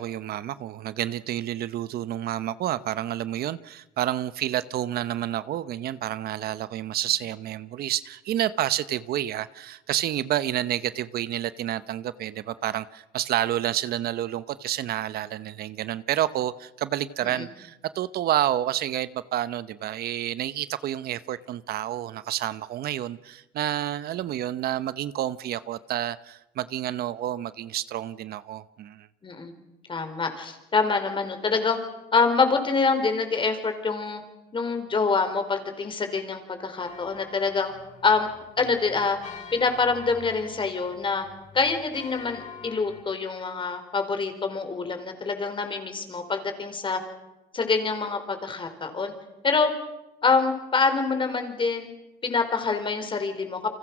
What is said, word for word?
Ko yung mama ko na ganito yung niluluto nung mama ko, ah, parang alam mo yun, parang feel at home na naman ako ganyan, parang naalala ko yung masasayang memories in a positive way, ah. Kasi yung iba in a negative way nila tinatanggap, eh, 'di ba parang mas lalo lang sila nalulungkot kasi naalala nila yung gano'n. Pero ako kabaligtaran, Mm, natutuwa ako kasi kahit papaano 'di ba, eh, nakikita ko yung effort nung tao na kasama ko ngayon na alam mo yun, na maging comfy ako at, ah, maging ano ako, maging strong din ako, mm. mm. Tama, tama naman 'no. Talagang, um, mabuti na lang din nag-e-effort yung nung jowa mo pagdating sa ganyang pagkakataon na talagang, um, ano din, ah, pinaparamdam niya rin sa'yo na kaya niya din naman iluto yung mga paborito mong ulam na talagang nami-miss mo pagdating sa sa ganyang mga pagkakataon. Pero, um, paano mo naman din pinapakalma yung sarili mo